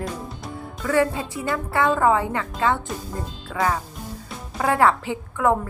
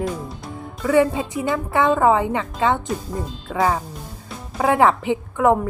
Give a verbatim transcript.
หนึ่งเรือนแพลทินัมเก้าร้อยหนัก เก้าจุดหนึ่ง กรัมประดับเพชรกลม